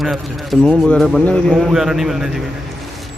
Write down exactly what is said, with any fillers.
ਮੂੰਹ ਵਗੈਰਾ ਬੰਨੇ ਹੋਏ? ਮੂੰਹ ਵਗੈਰਾ ਨਹੀਂ ਬੰਨੇ ਸੀਗੇ।